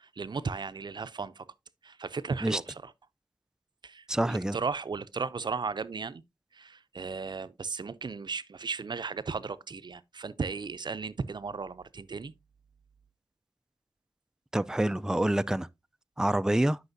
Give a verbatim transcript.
للمتعه يعني للهاف فان فقط. فالفكره حلوه قشطة. بصراحه، صح كده. والاقتراح والاقتراح بصراحه عجبني يعني. آه بس ممكن مش مفيش في دماغي حاجات حاضره كتير يعني. فانت ايه، اسالني انت كده مره ولا مرتين تاني. طب حلو، هقول لك انا. عربية